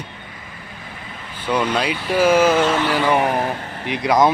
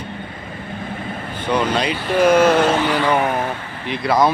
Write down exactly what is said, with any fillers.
so night నేను ఈ గ్రామం